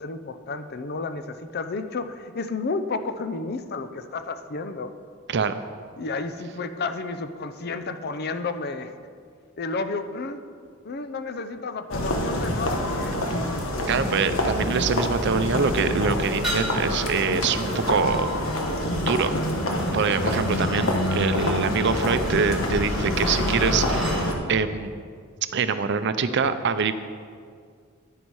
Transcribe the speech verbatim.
importante, no la necesitas. De hecho, es muy poco feminista lo que estás haciendo. Claro. Y ahí sí fue casi mi subconsciente poniéndome el obvio, mm, mm, no necesitas aprobación. Claro, pues también en esa misma teoría lo que, lo que dicen es, es un poco duro. Porque, por ejemplo, también el amigo Freud te, te dice que si quieres eh, enamorar a una chica, averigu-